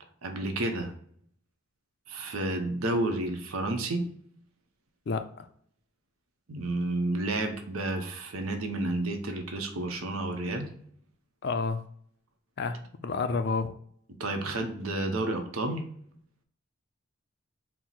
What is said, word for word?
قبل كده في الدوري الفرنسي؟ لا. مم، لعب في نادي من أندية الكلاسيكو برشلونة أو الريال؟ اه. ها بنقرب اهو. طيب خد دوري أبطال؟